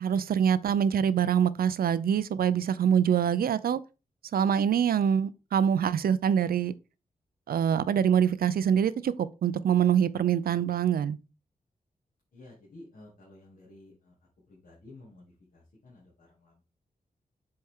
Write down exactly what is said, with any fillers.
harus ternyata mencari barang bekas lagi supaya bisa kamu jual lagi atau selama ini yang kamu hasilkan dari, eee, apa, dari modifikasi sendiri itu cukup untuk memenuhi permintaan pelanggan? Iya, jadi, eee, kalau yang dari, eee, aku pribadi memodifikasi kan ada barang lama